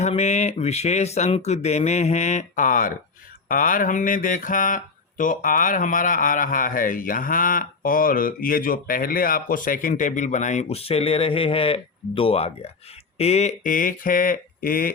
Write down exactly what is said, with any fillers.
हमें विशेष अंक देने हैं आर। आर हमने देखा तो आर हमारा आ रहा है यहाँ, और ये जो पहले आपको सेकंड टेबल बनाई उससे ले रहे हैं, दो आ गया। ए एक है, ए